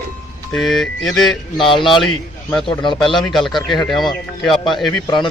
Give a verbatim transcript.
ਤੇ ਇਹਦੇ ਨਾਲ ਨਾਲ ਹੀ ਮੈਂ ਤੁਹਾਡੇ ਨਾਲ ਪਹਿਲਾਂ ਵੀ ਗੱਲ ਕਰਕੇ ਹਟਿਆ ਵਾਂ ਕਿ ਆਪਾਂ ਇਹ ਵੀ ਪ੍ਰਣ